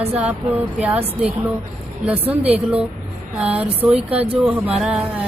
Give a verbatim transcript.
आप प्याज देख लो, लहसुन देख लो, रसोई का जो हमारा